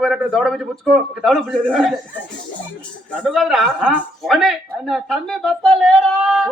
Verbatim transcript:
దౌడ నుంచి పుచ్చుకో దౌడ నన్ను కదరా తమ్మి బప్ప లేరా